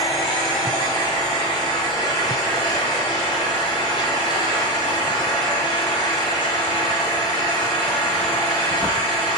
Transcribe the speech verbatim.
(no speech)